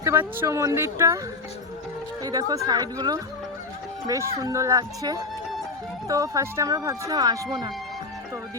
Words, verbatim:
দেখতে পাচ্ছ মন্দিরটা, এই দেখো সাইডগুলো বেশ সুন্দর লাগছে। তো ফার্স্টে আমরা ভাবছিলাম আসবো না, তো